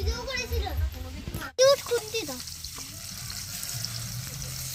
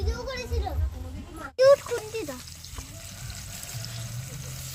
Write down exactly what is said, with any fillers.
Video করেছিল। Cute Kunti দাও।